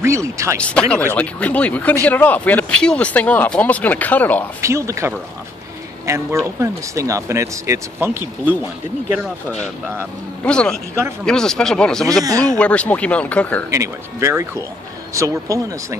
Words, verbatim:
really tight. Stuck anyways, on there, like, we, I couldn't believe it. We couldn't get it off. We had to peel this thing off. Almost going to cut it off. Peeled the cover off. And we're opening this thing up, and it's it's a funky blue one. Didn't he get it off a... Um, it was a, he, he got it from... It was a special bonus. It was a blue Weber Smoky Mountain cooker. Anyways, very cool. So we're pulling this thing